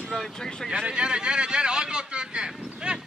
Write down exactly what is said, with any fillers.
Gere, gere, gere, gere, hadd ott őket!